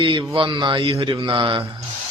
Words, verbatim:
Іванна Ігорівна